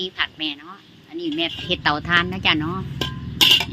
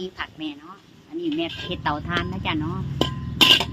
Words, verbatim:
ผักแม่เนาะอันนี้แม่เฮ็ดเตาถ่านนะจ๊ะเนาะ